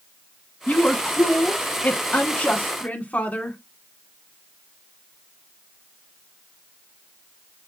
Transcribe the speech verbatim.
You are cruel and unjust, grandfather.